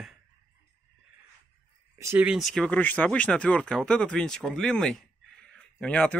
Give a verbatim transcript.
все винтики выкручиваются обычная отвертка, а вот этот винтик, он длинный, и у него отвертка